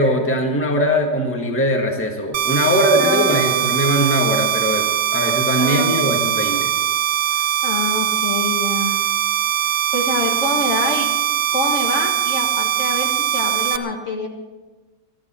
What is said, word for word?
O te dan una hora como libre de receso. Una hora, depende de los maestros, me van una hora, pero a veces van media o a veces veinte. Ah, ok, ya. Pues a ver cómo me da y cómo me va y aparte a ver si se abre la materia.